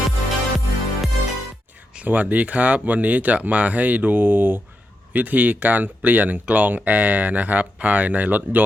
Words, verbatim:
สวัสดีครับวันนี้จะมาให้ดูวิธีการเปลี่ยนกรองแอร์นะครับภายในรถย